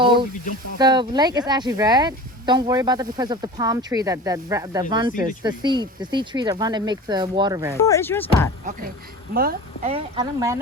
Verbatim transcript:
So the lake is actually red. Don't worry about it because of the palm tree that that, that yeah, runs it. The seed, the seed tree that runs it makes the water red. Oh, it's your spot. Okay.